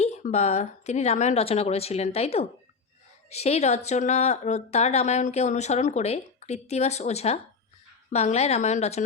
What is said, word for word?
বা তিনি রামায়ণ রচনা করেছিলেন, তাই তো? সেই রচনা তার রামায়ণকে অনুসরণ করে কৃত্তিবাস ওঝা বাংলায় রামায়ণ রচনা